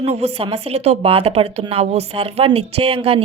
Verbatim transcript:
నువ్వు సమస్యలతో బాధపడుతున్నావు, సర్వ నిశ్చయంగా